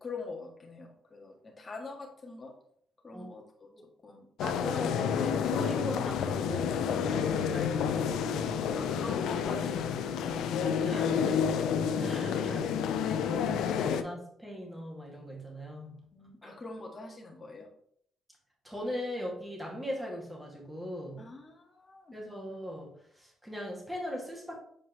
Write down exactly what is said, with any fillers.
그런 것 같긴 해요. 그래서 그냥 단어 같은 거 그런 어. 것도 쪼끔 나 스페인어 막 이런 거 있잖아요. 아 그런 것도 하시는 거예요? 저는 여기 남미에 살고 있어 가지고 아. 그래서 그냥 스페인어를 쓸 수밖